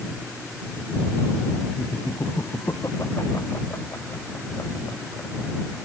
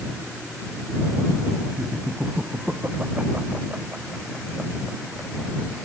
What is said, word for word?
(no speech)